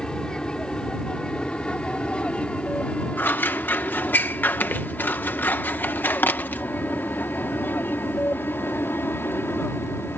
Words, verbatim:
(no speech)